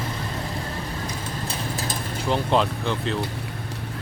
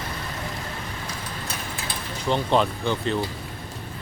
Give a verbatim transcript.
ช่วงก่อนเคอร์ฟิว